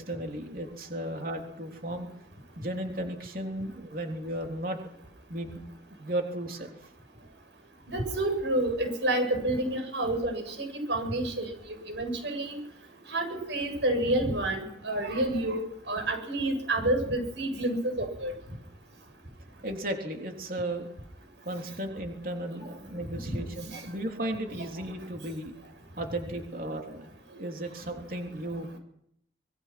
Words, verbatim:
externally. It's uh, hard to form genuine connection when you are not being your true self. That's so true. It's like building a house on a shaky foundation. You eventually have to face the real one, or real you, or at least others will see glimpses of it. Exactly. It's a constant internal negotiation. Do you find it easy to be authentic, or is it something you